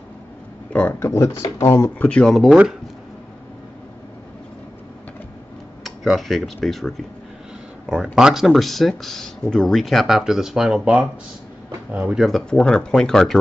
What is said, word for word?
All right, a couple hits on put you on the board. Josh Jacobs, base rookie. All right, box number six. We'll do a recap after this final box. Uh, we do have the four hundred point card to